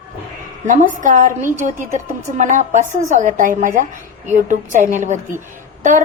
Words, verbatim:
नमस्कार, मी ज्योती. तर तुमचं मनापासून स्वागत आहे माझ्या युट्यूब चॅनेलवरती. तर